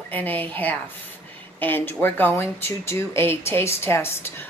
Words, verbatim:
and a half. And we're going to do a taste test